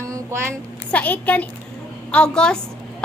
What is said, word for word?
ang kwan sa eight kan August